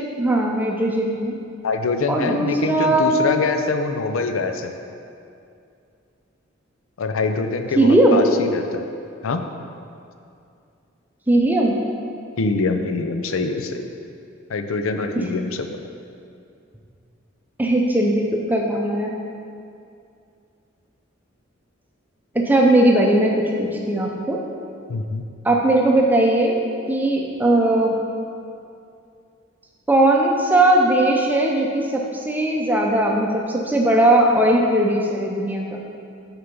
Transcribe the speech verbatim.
हाँ, हाइड्रोजन है। हाइड्रोजन और है, लेकिन दूसरा जो दूसरा गैस है वो नोबल गैस है, और हाइड्रोजन के बहुत हीलियम। पास ही रहता है। हाँ, हीलियम। हीलियम, हीलियम सही है, सही है। हाइड्रोजन और हीलियम से बना। चलिए, तुक्का काम आया। अच्छा, अब मेरी बारी, मैं कुछ पूछती हूँ आपको। हम्म। आप मेरे को बताइए कि अ, कौन सा देश है जो कि सबसे ज्यादा, मतलब सबसे बड़ा ऑयल प्रोड्यूसर है दुनिया का।